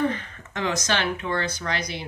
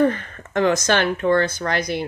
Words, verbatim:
I'm a Sun, Taurus, rising,